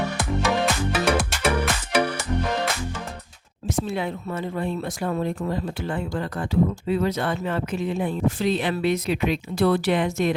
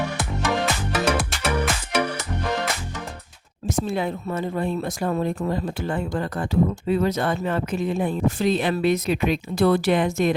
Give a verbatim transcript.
बिस्मिल्लाहिर्रहमानिर्रहीम अस्सलाम वालेकुम रहमतुल्लाहि व बरकातुहू। व्यूअर्स, आज मैं आपके लिए लाई हूँ फ्री एमबीज की ट्रिक जो जैज़ दे